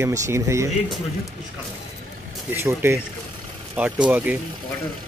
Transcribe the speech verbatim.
ये मशीन है, ये ये छोटे ऑटो आगे